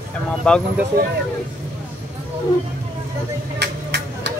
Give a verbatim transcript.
Emang bagus kasi.